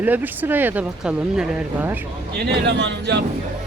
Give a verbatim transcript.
Öbür sıraya da bakalım neler var. Yeni elemanım yap.